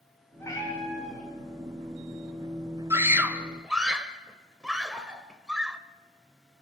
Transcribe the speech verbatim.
(no speech)